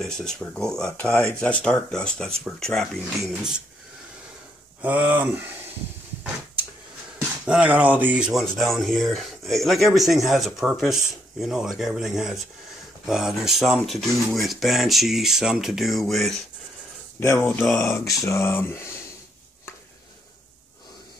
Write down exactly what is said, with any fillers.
This is for go uh, tides. That's dark dust. That's for trapping demons. Um, then I got all these ones down here. Like everything has a purpose, you know. Like everything has. Uh, there's some to do with banshees, some to do with devil dogs. Um,